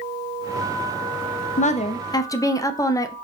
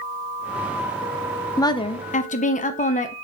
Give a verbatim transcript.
Mother, after being up all night